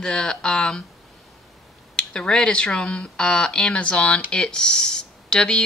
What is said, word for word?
The um, the red is from uh, Amazon. It's W